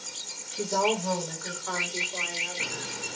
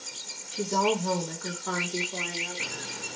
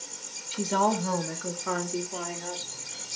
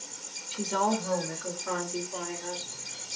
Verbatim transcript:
She's all home at this farm, people I know.